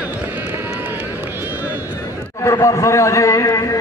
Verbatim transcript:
दरबार सारे आज